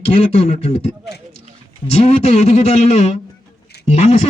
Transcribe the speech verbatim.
కీలకమైనటువంటిది. జీవిత ఎదుగుదలలో మనసు